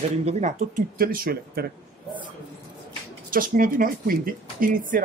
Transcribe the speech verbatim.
aver indovinato tutte le sue lettere. Ciascuno di noi quindi inizierà